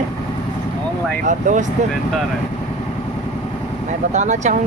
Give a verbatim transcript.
Online दोस्त centre है। मैं बताना चाहूँगा